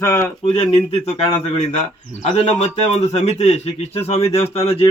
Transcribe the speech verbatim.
ಪೂಜೆ ನಿಂತಿತ್ತು ಕಾರಣಾಂತರಗಳಿಂದ. ಅದನ್ನ ಮತ್ತೆ ಒಂದು ಸಮಿತಿ ಶ್ರೀ ಕೃಷ್ಣಸ್ವಾಮಿ ದೇವಸ್ಥಾನ